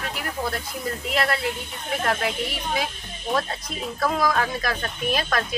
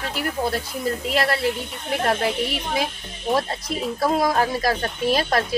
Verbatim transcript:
Facility भी बहुत अच्छी मिलती है। अगर लेडीज इसमें घर बैठे ही इसमें बहुत अच्छी इनकम अर्न कर सकती हैं। परचेज